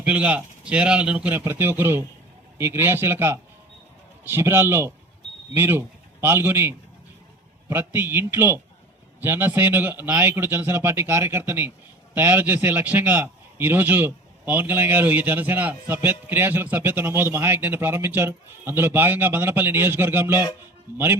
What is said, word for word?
సభ్యులుగా చేరాలని అనుకునే ప్రతి ఒక్కరూ ఈ క్రియాశీలక శిబిరాల్లో మీరు పాల్గొని ప్రతి ఇంట్లో జనసేన నాయకుడు జనసేన పార్టీ కార్యకర్తని తయారు చేసే లక్ష్యంగా ఈరోజు పవన్ కళ్యాణ్ గారు ఈ జనసేన సభ్య క్రియాశీలక సభ్యత్వ నమోదు మహాయజ్ఞాన్ని ప్రారంభించారు. అందులో భాగంగా మదనపల్లి నియోజకవర్గంలో మరి